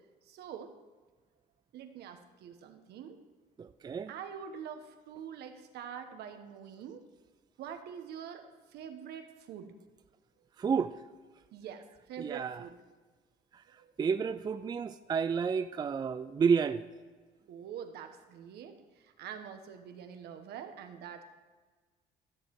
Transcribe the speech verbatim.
So, let me ask you something. Okay. I would love to like start by knowing what is your favorite food? Food. Yes, favorite Yeah. food. Favorite food means I like uh, biryani. Oh, that's great. I'm also a biryani lover, and that